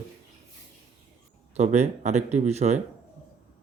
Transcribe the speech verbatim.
তবে আরেকটি বিষয়,